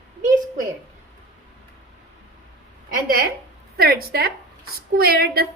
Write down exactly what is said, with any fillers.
b squared. And then, third step, square the